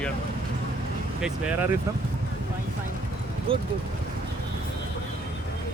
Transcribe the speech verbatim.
Guys, where are you from? Fine, fine. Good, good.